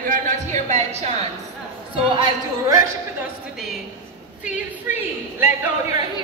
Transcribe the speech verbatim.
You are not here by chance. So as you worship with us today, feel free. Like though you're here.